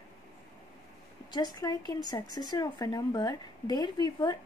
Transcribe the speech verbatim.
Just like in successor of a number, there we were